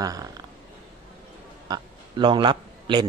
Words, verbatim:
รองรับเลน